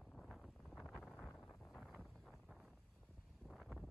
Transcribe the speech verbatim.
(no speech)